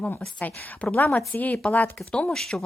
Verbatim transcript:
Ось цей. Проблема цієї палетки в тому, що